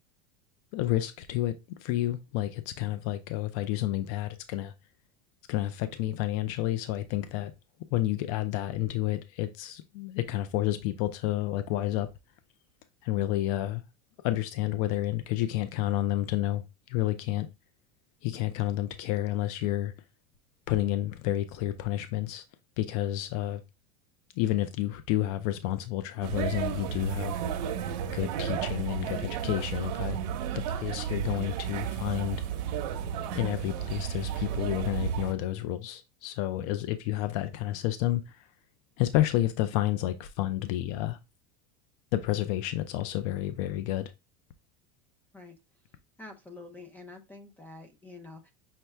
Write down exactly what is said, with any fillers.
a risk to it for you. Like, it's kind of like, oh, if I do something bad, it's gonna it's gonna affect me financially. So I think that when you add that into it, it's it kind of forces people to like wise up and really uh, understand where they're in, because you can't count on them to know. You really can't. You can't count on them to care unless you're putting in very clear punishments, because uh, even if you do have responsible travelers and you do have good teaching and good education about the place, you're going to find in every place there's people who are going to ignore those rules. So as if you have that kind of system, especially if the fines like fund the uh, the preservation, it's also very, very good. Right. Absolutely. And I think that, you know,